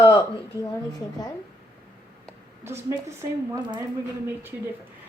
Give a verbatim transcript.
Oh, wait, do you want to make the same time? Just make the same one line. We're going to make two different.